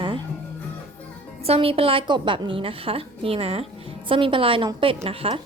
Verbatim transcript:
จะมีเป็นลายกบแบบนี้นะคะนี่นะจะมีเป็นลายน้องเป็ดนะคะ